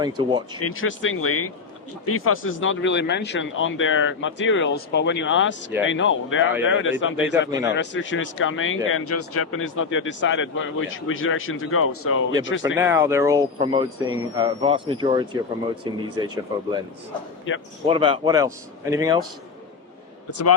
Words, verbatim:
to watch. Interestingly, P FAS is not really mentioned on their materials, but when you ask, yeah. they know. They are oh, yeah. there that something is happening, restriction is coming, yeah. and just Japan is not yet decided which yeah. which direction to go. So yeah, but for now, they're all promoting, uh, vast majority are promoting these H F O blends. Yep. What about, what else? Anything else? It's about